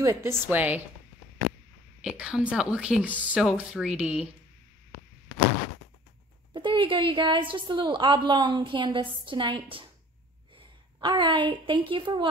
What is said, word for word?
do it this way, it comes out looking so three D. But there you go, you guys. Just a little oblong canvas tonight. All right, thank you for watching.